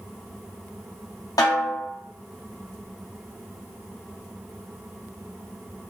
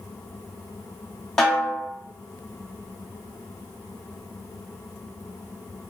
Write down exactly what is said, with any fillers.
(no speech)